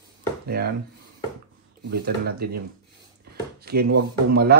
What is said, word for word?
Ayan. Ulitan natin yung skin. Huwag pong mala.